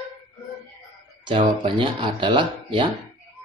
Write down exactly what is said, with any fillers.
Jawabannya adalah yang